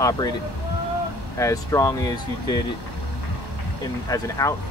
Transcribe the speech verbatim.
operate it as strongly as you did in, as an out